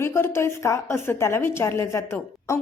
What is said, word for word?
करतोयस का असं त्याला विचारलं जातं.